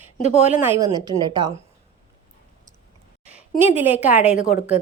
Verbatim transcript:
ഇതുപോലെ നായി വന്നിട്ടുണ്ട് കേട്ടോ. ഇനി ഇതിലേക്ക് ആഡ് ചെയ്ത് കൊടുക്കുന്നത്